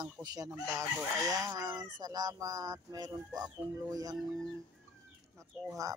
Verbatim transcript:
ko siya ng bago. Ayan, salamat. Meron po akong luyang nakuha.